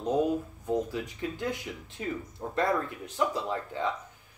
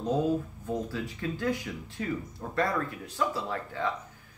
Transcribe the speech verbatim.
low voltage condition too, or battery condition, something like that.